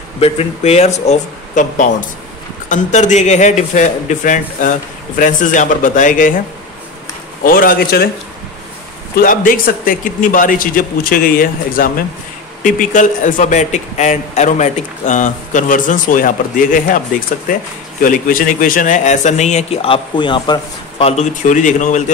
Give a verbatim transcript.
Between pairs of compounds. अंतर दिए गए हैं, डिफरेंट डिफरेंसेस यहाँ पर बताए गए हैं। और आगे चले तो आप देख सकते हैं कितनी बार ये चीज़ें पूछी गई है एग्जाम में। Typical alphabetic and aromatic convergence वो यहाँ पर दिए गए हैं, आप देख सकते हैं। केवल इक्वेशन इक्वेशन है, ऐसा नहीं है कि आपको यहाँ पर फालतू की थ्योरी देखने को मिलती है।